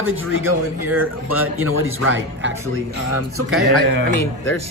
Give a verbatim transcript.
savagery going here, but you know what? He's right, actually. Um, it's okay. Yeah. I, I mean, there's